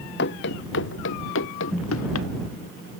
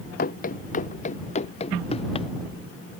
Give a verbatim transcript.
(no speech)